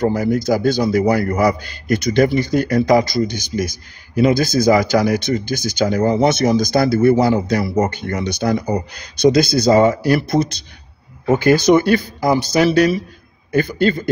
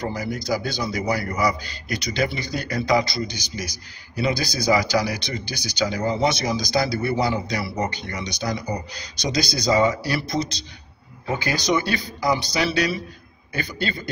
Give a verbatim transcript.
from my mixer based on the one you have, it will definitely enter through this place. You know, this is our channel two, this is channel one. Once you understand the way one of them work, you understand all. So this is our input. Okay, so if I'm sending, if if